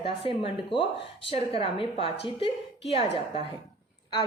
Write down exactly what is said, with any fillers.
से मंड को शर्करा में पाचित किया जाता है।